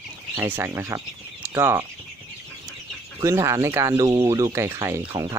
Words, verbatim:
ไฮแซกนะครับก็พื้นฐานในการดูดูไก่ไข่ของไท